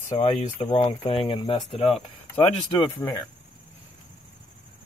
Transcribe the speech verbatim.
So I used the wrong thing and messed it up. So I just do it from here.